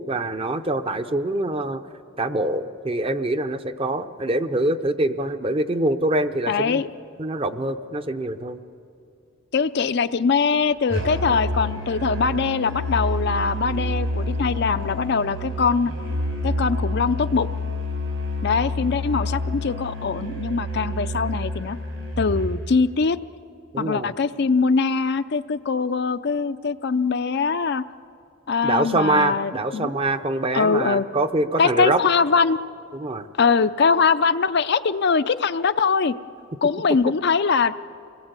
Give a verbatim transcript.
và nó cho tải xuống uh, cả bộ thì em nghĩ là nó sẽ có, để em thử thử tìm coi, bởi vì cái nguồn torrent thì là sẽ, nó rộng hơn, nó sẽ nhiều hơn. Chứ chị là chị mê từ cái thời còn từ thời ba D là bắt đầu là ba D của Disney làm là bắt đầu là cái con cái con khủng long tốt bụng. Đấy, phim đấy màu sắc cũng chưa có ổn, nhưng mà càng về sau này thì nó từ chi tiết. Đúng hoặc rồi. Là cái phim Mona, cái cái cô cái cái con bé uh, đảo Soma, đảo Soma con bé ừ, mà ừ. có phim có cái, thằng cái rock. Hoa văn. Đúng rồi. Ừ, cái hoa văn nó vẽ trên người cái thằng đó thôi. Cũng mình cũng thấy là